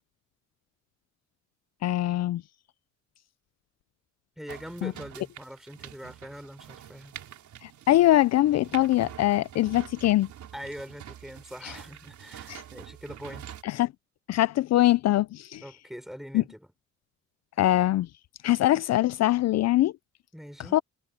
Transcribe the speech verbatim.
آه هي جنب ايطاليا، معرفش انت تبقى عارفاها ولا مش عارفاها. ايوه جنب ايطاليا، آه الفاتيكان. ايوه الفاتيكان صح. ماشي كده بوينت. اخدت اخدت بوينت اهو. اوكي اسأليني انت بقى. آه هسألك سؤال سهل يعني. ماشي. خالص.